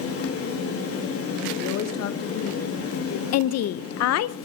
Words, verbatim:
You always talk to me. Indeed. I